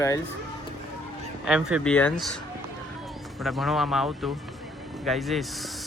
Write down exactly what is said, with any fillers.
guys એમ્ફિબિયન્સ આપણે ભણવામાં આવતું ગાઈઝીસ